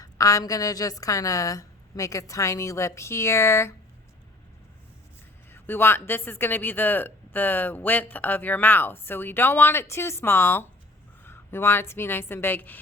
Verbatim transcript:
I'm going to just kind of make a tiny lip here. We want, this is going to be the, the width of your mouth. So we don't want it too small. We want it to be nice and big.